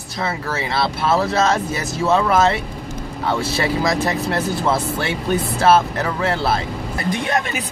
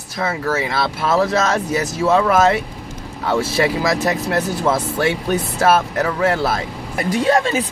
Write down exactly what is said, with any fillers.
Turn green. I apologize. Yes, you are right. I was checking my text message while safely stopped at a red light. Do you have any